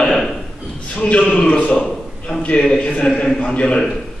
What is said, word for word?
성전군으로서 함께 개선했던 광경을